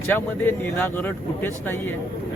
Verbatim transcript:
त्याच्यामध्ये नीना गरड कुठेच नाहीये.